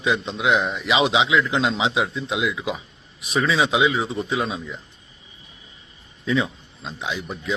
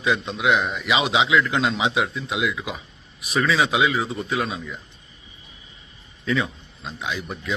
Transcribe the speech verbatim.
ಅಂತಂದ್ರೆ ಯಾವ ದಾಖಲೆ ಇಟ್ಕೊಂಡು ನಾನು ಮಾತಾಡ್ತೀನಿ ತಲೆ ಇಟ್ಕೋ. ಸಗಣಿನ ತಲೆಯಲ್ಲಿ ಇರೋದು ಗೊತ್ತಿಲ್ಲ ನನಗೆ. ಏನು ನನ್ನ ತಾಯಿ ಬಗ್ಗೆ